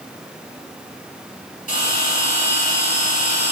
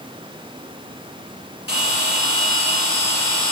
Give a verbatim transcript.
(no speech)